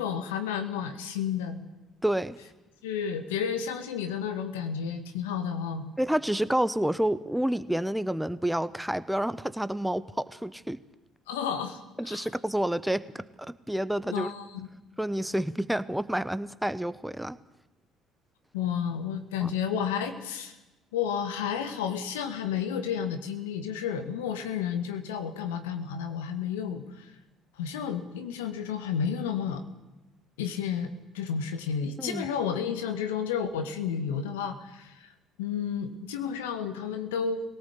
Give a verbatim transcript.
这种还蛮暖心的，对。是别人相信你的那种感觉，挺好的哦。对，他只是告诉我说屋里边的那个门不要开，不要让他家的猫跑出去。哦，他只是告诉我了这个，别的他就哦，说你随便，我买完菜就回来。我我感觉我还我还好像还没有这样的经历，就是陌生人就是叫我干嘛干嘛的，我还没有，好像印象之中还没有那么一些这种事情。基本嗯，上我的印象之中，就是我去旅游的话，嗯，基本上他们都